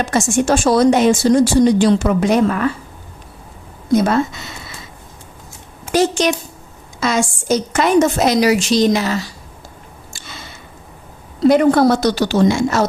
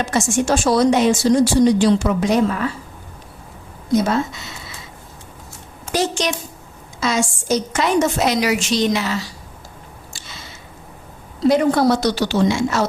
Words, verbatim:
ka sa sitwasyon dahil sunod-sunod yung problema, di ba? Take it as a kind of energy na meron kang matututunan out